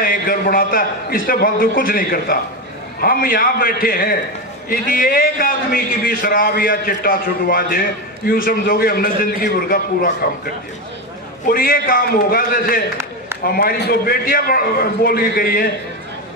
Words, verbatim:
एक घर बनाता है, इससे फालतू कुछ नहीं करता। हम यहाँ बैठे हैं, यदि एक आदमी की भी शराब या चिट्टा छुटवा दे, यूं समझोगे हमने जिंदगी भर का पूरा काम कर दिया। और ये काम होगा जैसे हमारी जो बेटियां बोल के गई है